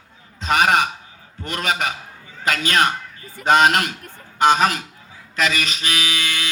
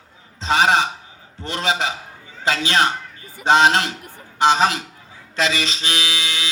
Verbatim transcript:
ధార పూర్వక కన్యా దానం అహం కరిష్యే.